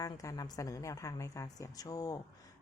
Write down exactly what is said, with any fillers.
การนำเสนอแนวทางในการเสี่ยงโชค